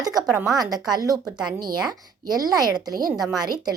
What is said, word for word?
அதுக்கப்புறமா அந்த கல்லுப்பு தண்ணியை எல்லா இடத்துலையும் இந்த மாதிரி தெளி